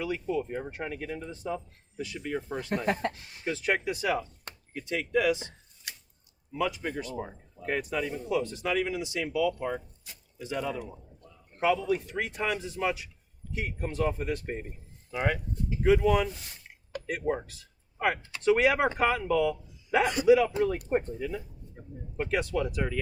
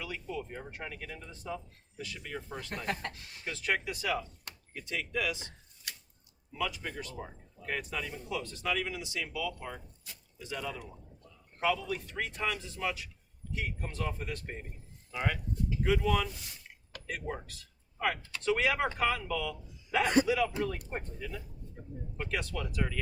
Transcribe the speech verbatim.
Really cool. If you're ever trying to get into this stuff, this should be your first knife. Because check this out. You take this, much bigger spark. Okay, it's not even close. It's not even in the same ballpark as that other one. Probably three times as much heat comes off of this baby. All right, good one. It works. All right, so we have our cotton ball. That lit up really quickly, didn't it? But guess what? It's already